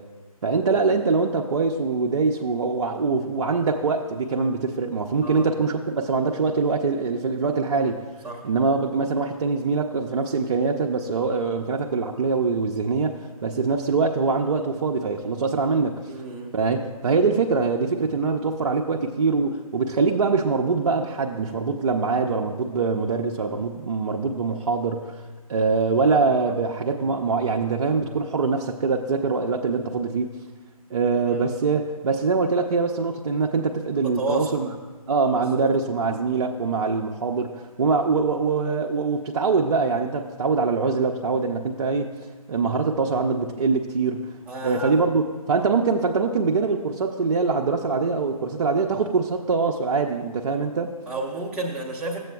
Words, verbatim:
فانت لا لا انت لو انت كويس ودايس و- و- وعندك وقت، دي كمان بتفرق. ما هو في ممكن انت اه تكون شاطر بس ما عندكش وقت الوقت ال- في الوقت الحالي. صح. انما بك- مثلا واحد تاني زميلك في نفس امكانياتك، بس هو آه، امكانياتك العقليه والذهنيه، بس في نفس الوقت هو عنده وقت وفاضي فيخلصه اسرع منك. مم. فهي فهي دي الفكره، هي دي فكره انها بتوفر عليك وقت كتير و- وبتخليك بقى مش مربوط بقى بحد، مش مربوط لا بميعاد ولا مربوط بمدرس ولا مربوط مربوط بمحاضر، آه، ولا بحاجات مع مع- يعني انت فاهم، بتكون حر نفسك كده تذاكر وقت الوقت اللي انت فاضي فيه. آه، مم. بس بس زي ما قلت لك، هي بس نقطه انك انت بتفقد التواصل مع، بتواصل. اه مع المدرس بالظبط. ومع زميلك ومع المحاضر ومع و و و و- وبتتعود بقى، يعني انت بتتعود على العزله، وبتتعود انك انت ايه، مهارات التواصل عندك بتقل كتير. آه، فدي آه. برضو، فانت ممكن فانت ممكن بجانب الكورسات اللي هي اللي على الدراسه العاديه او الكورسات العاديه، تاخد كورسات تواصل عادي، انت فاهم انت. او ممكن انا شايف